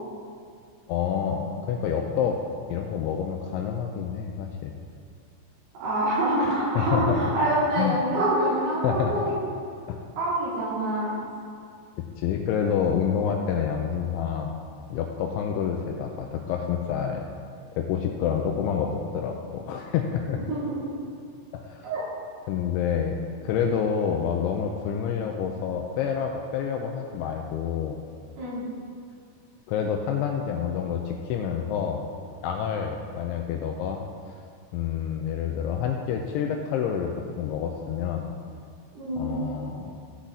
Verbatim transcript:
어, 그러니까 엽떡 이런 거 먹으면 가능하긴 해, 사실. 아, 아 근데 운동은 껌이잖아. 그치? 그래도 운동할 때는 양심상 엽떡 한 그릇에다가 닭가슴살 백오십 그램 조그만 거 먹더라고. 근데 그래도 막 너무 굶으려고서 빼라, 빼려고 하지 말고 응. 그래도 탄단지 어느 정도 지키면서 양을 만약에 너가 음, 예를 들어 한 끼에 칠백 칼로리를 보통 먹었으면 어,